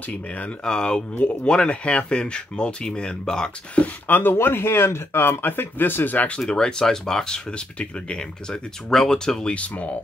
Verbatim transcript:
Multi-Man, uh, one and a half inch Multi-Man box. On the one hand, um, I think this is actually the right size box for this particular game because it's relatively small.